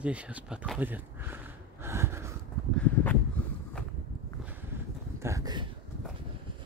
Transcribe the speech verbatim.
Здесь сейчас подходят. Так.